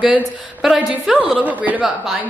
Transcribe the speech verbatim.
goods, but I do feel a little bit weird about buying